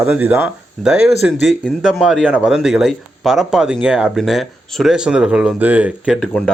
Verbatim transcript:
வதந்தி தான். தயவு செஞ்சு இந்த மாதிரியான வதந்திகளை பரப்பாதீங்க அப்படின்னு சுரேஷ் சந்திர அவர்கள் வந்து கேட்டுக்கொண்டார்.